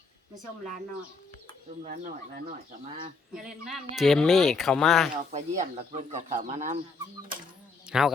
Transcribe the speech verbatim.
มาชมร้านหน่อยชมร้านหน่อยร้านหน่อยเข้ามาเจมมี่เข้ามาเอาไปเยี่ยมแล้วเพิ่นก็เข้ามานํ